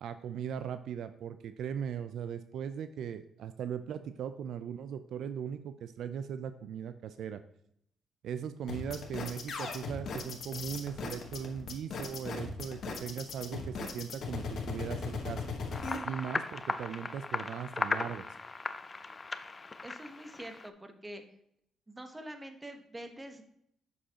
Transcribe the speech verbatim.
a comida rápida, porque créeme, o sea, después de que hasta lo he platicado con algunos doctores, lo único que extrañas es la comida casera. Esas comidas que en México tú sabes que son comunes, el hecho de un guiso, el hecho de que tengas algo que se sienta como si estuvieras en casa. Y más porque también las jornadas tan largas. Eso es muy cierto, porque no solamente vendes